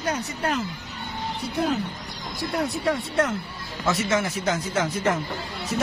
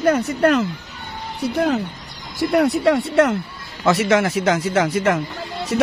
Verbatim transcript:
down, sit down. Sit down. Sit down, sit down, sit down. Oh, sit down na, sit down, sit down, sit down.